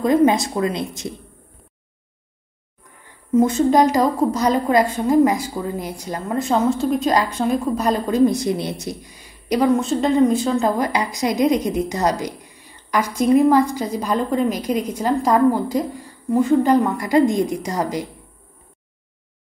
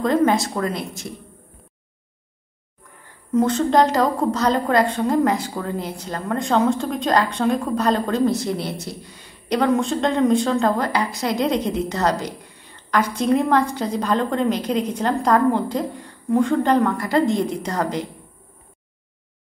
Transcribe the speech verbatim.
করে ম্যাশ করে নিচ্ছি। মসুর ডালটাও খুব ভালো করে একসঙ্গে ম্যাশ করে নিয়েছিলাম, মানে সমস্ত কিছু একসঙ্গে খুব ভালো করে মিশিয়ে নিয়েছি। এবার মসুর ডালের মিশ্রণটাও এক সাইডে রেখে দিতে হবে। আর চিংড়ি মাছটা যে ভালো করে মেখে রেখেছিলাম তার মধ্যে মসুর ডাল মাখাটা দিয়ে দিতে হবে।